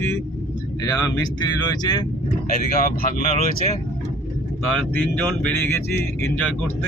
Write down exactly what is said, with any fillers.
এই যে আমার মিস্ত্রি রয়েছে, এদিকে আমার ভাগনা রয়েছে, তার তিনজন বেরিয়ে গেছি এনজয় করতে।